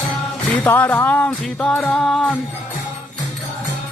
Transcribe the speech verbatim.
Sitaram Sitaram.